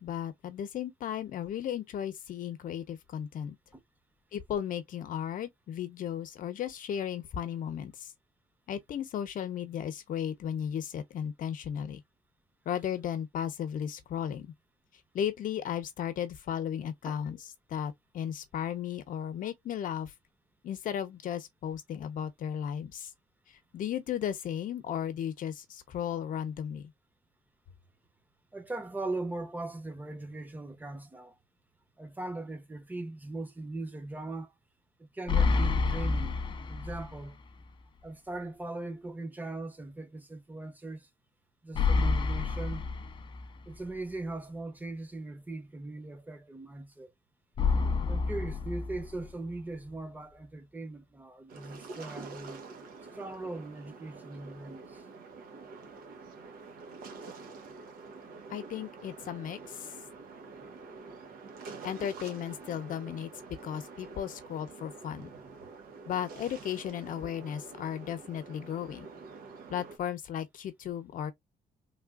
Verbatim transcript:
But at the same time, I really enjoy seeing creative content. People making art, videos, or just sharing funny moments. I think social media is great when you use it intentionally rather than passively scrolling. Lately, I've started following accounts that inspire me or make me laugh instead of just posting about their lives. Do you do the same or do you just scroll randomly? I try to follow more positive or educational accounts now. I found that if your feed is mostly news or drama, it can get really draining. For example, I've started following cooking channels and fitness influencers just for motivation. It's amazing how small changes in your feed can really affect your mindset. I'm curious, do you think social media is more about entertainment now, or does it still have a strong role in education and awareness? I think it's a mix. Entertainment still dominates because people scroll for fun, but education and awareness are definitely growing. Platforms like YouTube or